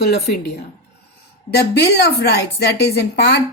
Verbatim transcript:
of India. The Bill of Rights, that is in part